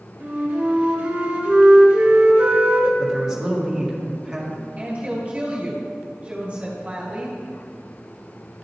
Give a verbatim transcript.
But there was little need of paddling. "And he'll kill you," Joan said flatly.